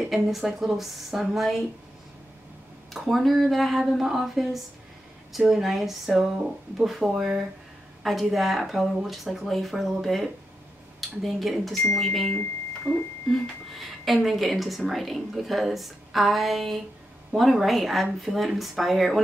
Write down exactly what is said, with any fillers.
in this like little sunlight corner that I have in my office. It's really nice. So before I do that, I probably will just like lay for a little bit and then get into some weaving and then get into some writing, because I want to write. I'm feeling inspired. When